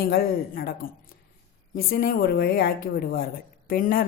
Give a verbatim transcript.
நடக்கும். மிஷினை ஒரு வழி ஆக்கி விடுவார்கள். பின்னர்